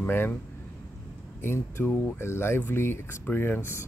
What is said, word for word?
man into a lively experience